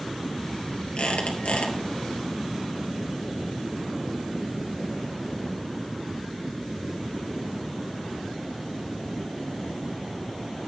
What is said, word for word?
(no speech)